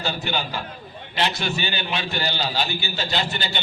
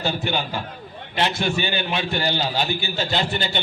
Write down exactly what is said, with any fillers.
ತರ್ತೀರಾ ಅಂತ ಟ್ಯಾಕ್ಸಸ್ ಏನೇನ್ ಮಾಡ್ತೀರಾ ಎಲ್ಲ ಅದಕ್ಕಿಂತ ಜಾಸ್ತಿನೇ